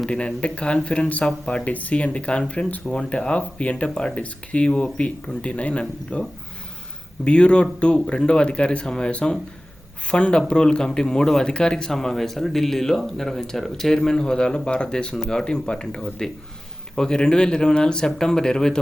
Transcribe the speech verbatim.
Twenty nine అంటే conference of parties, C అంటే conference, ఓ అంటే ఆఫ్, పి అంటే పార్టీస్, సిఓపి ట్వంటీ నైన్ అందులో బ్యూరో టూ రెండవ అధికారిక సమావేశం, ఫండ్ అప్రూవల్ కమిటీ మూడవ అధికారిక సమావేశాలు ఢిల్లీలో నిర్వహించారు. చైర్మన్ హోదాలో భారతదేశం ఉంది కాబట్టి ఇంపార్టెంట్ అవుద్ది. ఓకే, రెండు వేల ఇరవై నాలుగు సెప్టెంబర్ ఇరవై